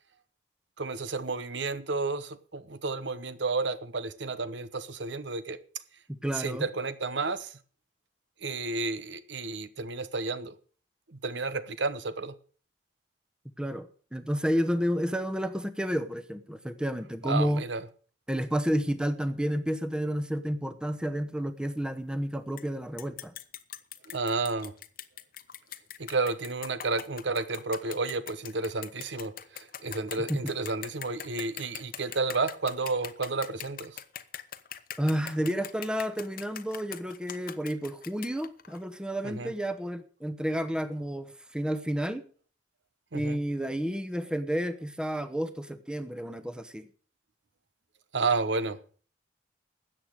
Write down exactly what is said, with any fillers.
Comenzó a hacer movimientos, u todo el movimiento ahora con Palestina también está sucediendo, de que se Claro. interconecta más y y termina estallando, termina replicándose, perdón. Claro. Entonces ahí es donde esa es una de las cosas que veo, por ejemplo, efectivamente, Ah, cómo mira. el espacio digital también empieza a tener una cierta importancia dentro de lo que es la dinámica propia de la revuelta. Ah, y claro, tiene una cara un carácter propio. Oye, pues interesantísimo, es intere interesantísimo. ¿Y y y qué tal va? ¿Cuándo cuándo la presentas? Ah, debiera estarla terminando, yo creo que por ahí por julio aproximadamente, Ujú, ya poder entregarla como final final, ujú. y de ahí defender quizá agosto, septiembre, una cosa así. Ah, bueno.